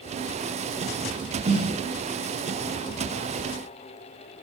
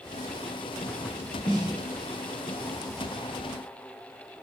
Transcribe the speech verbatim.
(no speech)